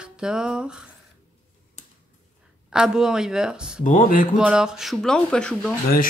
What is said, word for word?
J'adore. Abo en reverse. Bon, ben écoute. Bon alors, chou blanc ou pas chou blanc? Bah,